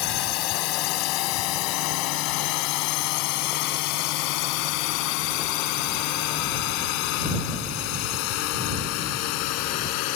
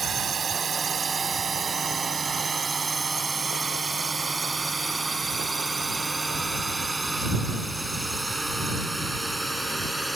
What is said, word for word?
(no speech)